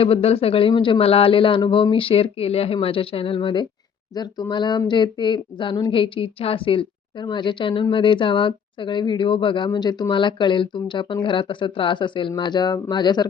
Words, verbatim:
बद्दल सगळे म्हणजे मला आलेला अनुभव मी शेअर केले आहे माझ्या चॅनलमध्ये. जर तुम्हाला म्हणजे ते जाणून घ्यायची इच्छा असेल तर माझ्या चॅनलमध्ये जावा, सगळे व्हिडिओ बघा, म्हणजे तुम्हाला कळेल. तुमच्या पण घरात असं त्रास असेल, माझ्या माझ्यासारखं